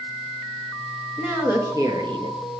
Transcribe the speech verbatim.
Now look here, Edith.